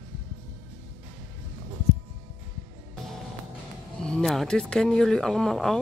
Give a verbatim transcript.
Nou, dit kennen jullie allemaal al.